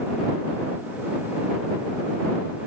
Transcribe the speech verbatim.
(no speech)